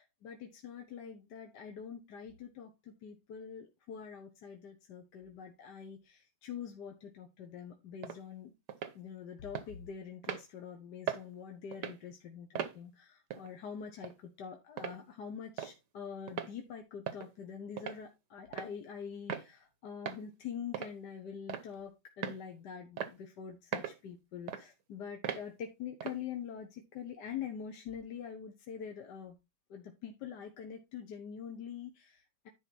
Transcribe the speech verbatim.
But it's not like that I don't try to talk to people who are outside that circle, but I choose what to talk to them based on, you know, the topic they're interested, or based on what they are interested in talking, or how much I could talk, uh, how much uh, deep I could talk to them. These are I I, I uh, will think and I will talk uh, like that before such people. But uh, technically and logically and emotionally, I would say that uh, the people I connect to genuinely